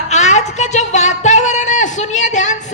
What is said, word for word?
आज का जो वातावरण है, सुनिए ध्यान से।